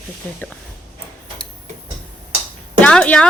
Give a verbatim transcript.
cricket ಯಾವ ಯಾವ